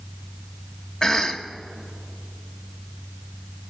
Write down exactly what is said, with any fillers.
(no speech)